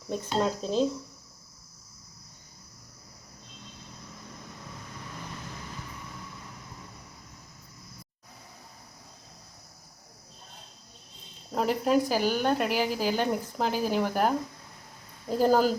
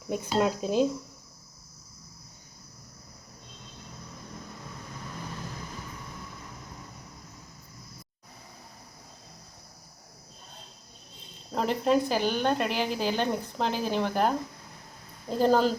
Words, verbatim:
Mix ಮಾಡ್ತೀನಿ. ನೋಡಿ friends, ಎಲ್ಲ ರೆಡಿಯಾಗಿದೆ, ಎಲ್ಲ ಮಿಕ್ಸ್ ಮಾಡಿದ್ದೀನಿ. ಇವಾಗ ಇದನ್ನೊಂದು